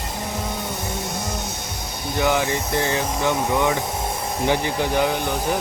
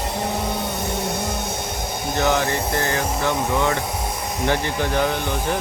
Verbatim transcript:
જો આ રીતે એકદમ રોડ નજીક જ આવેલો છે,